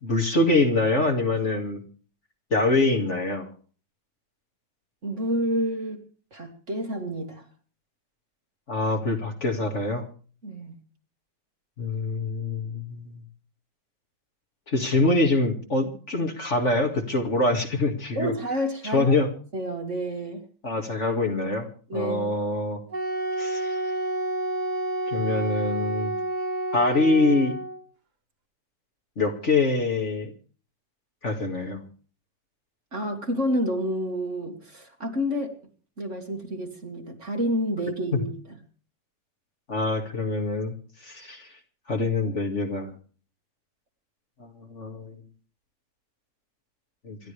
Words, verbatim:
물속에 있나요? 아니면은 야외에 있나요? 물 밖에 삽니다. 아, 물 밖에 살아요? 네. 음, 제 질문이 지금, 어, 좀 가나요? 그쪽으로 아니면 어, 지금 잘, 잘 전혀, 가세요. 네. 아, 잘 가고 있나요? 네. 어, 그러면은, 발이 몇 개가 되나요? 아, 그거는 너무, 아, 근데, 네, 말씀드리겠습니다. 다리는 네 개입니다. 아, 그러면은, 다리는 네 개다. 아, 이제